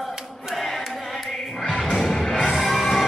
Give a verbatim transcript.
(no speech)